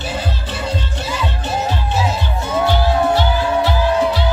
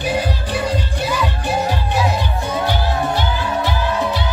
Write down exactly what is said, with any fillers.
(no speech)